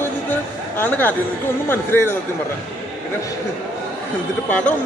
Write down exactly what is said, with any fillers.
ആണ് കാട്ടിയത്. എനിക്ക് ഒന്നും മനസ്സിലായില്ല സത്യം പറഞ്ഞാൽ. പിന്നെ എന്നിട്ട് പടം